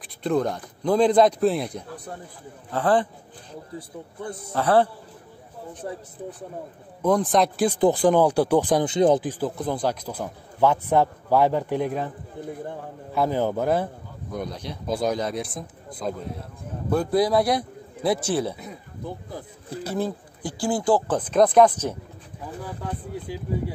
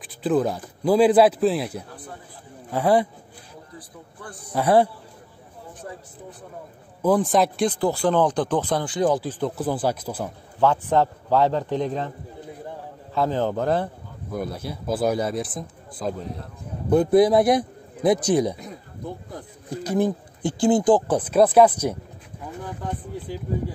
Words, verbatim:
kutib turaveradi. Nomeringizni aytib qo'ying aka. to'qson uch. Aha. olti yuz to'qqiz. Aha. o'n sakkiz to'qson olti. to'qson uch olti yuz to'qqiz o'n sakkiz to'qson. WhatsApp, Viber, Telegram. Telegram hamma yo'q bor, ha? Bo'ldi aka. Bozorlar bersin. Sog' bo'ling. Qo'yib qo'yim aka. Necha yili? to'qqiz. ikki ming ikki ming to'qqiz. Kraskasi-chi? Ondan pastiga sepilgan.